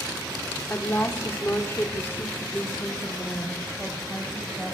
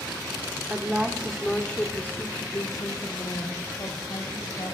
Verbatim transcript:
At last the blood should be secretly taken away.